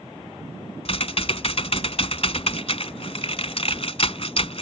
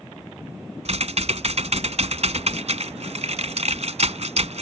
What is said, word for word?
(no speech)